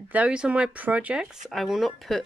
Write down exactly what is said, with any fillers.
those are my projects. I will not put